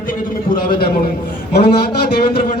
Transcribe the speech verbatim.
तुम्ही पुरावे द्या म्हणून म्हणून आता देवेंद्र फडणवीस